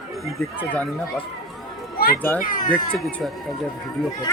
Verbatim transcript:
কি দেখছে জানি না, বাট যায় দেখছে কিছু একটা যে ভিডিও করছে।